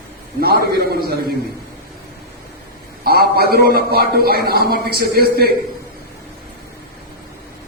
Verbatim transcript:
నాడు విరమణ జరిగింది. ఆ పది రోజుల పాటు ఆయన ఆమర దీక్ష చేస్తే